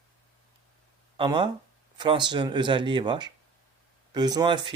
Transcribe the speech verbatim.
Ama Fransızcanın özelliği var. Besoin